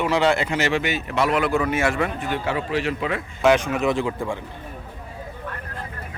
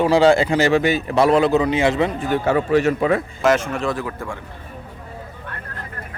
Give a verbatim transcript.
ওনারা এখানে এভাবেই ভালো ভালো গরু নিয়ে আসবেন, যদি কারো প্রয়োজন পড়ে ভাইয়ের সঙ্গে যোগাযোগ করতে পারেন।